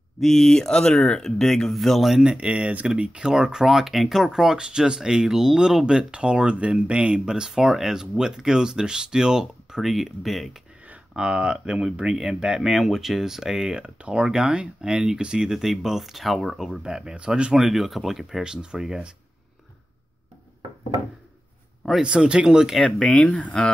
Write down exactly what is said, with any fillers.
The other big villain is going to be Killer Croc, and Killer Croc's just a little bit taller than Bane, but as far as width goes, they're still pretty big. Uh, then we bring in Batman, which is a taller guy, and you can see that they both tower over Batman. So I just wanted to do a couple of comparisons for you guys. Alright, so taking a look at Bane. Uh,